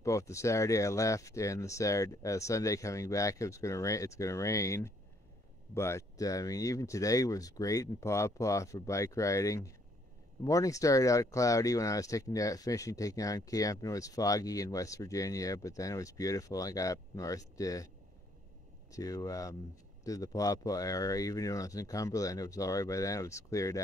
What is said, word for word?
both the Saturday I left and the Saturday, uh, Sunday coming back. It was going to rain. It's going to rain, but uh, I mean, even today was great in Paw Paw for bike riding. The morning started out cloudy when I was taking that, finishing taking out camp, and it was foggy in West Virginia. But then it was beautiful. I got up north to to um, to the Paw Paw area. Even when I was in Cumberland, it was all right by then. It was cleared out.